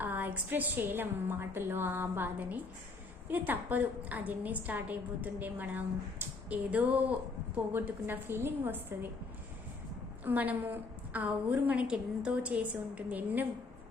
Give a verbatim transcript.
Express చేయలేము మాటల్లో ఆ బాధని. ఇక తప్పదు, ఆ జర్నీ స్టార్ట్ అయిపోతుంటే మనం ఏదో పోగొట్టుకున్న ఫీలింగ్ వస్తుంది. మనము ఆ ఊరు మనకి ఎంతో చేసి ఉంటుంది, ఎన్నో